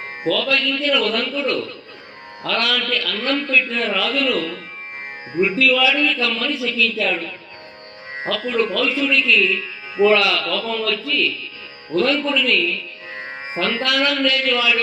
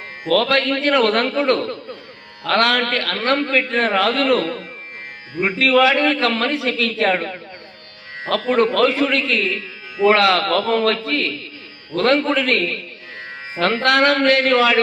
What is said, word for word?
కోపగించిన ఉదంకుడు అలాంటి అన్నం పెట్టిన రాజును గుడ్డివాడిని కమ్మని శపించాడు. అప్పుడు పౌష్యుడికి కూడా కోపం వచ్చి ఉదంకుడిని సంతానం లేని వాడి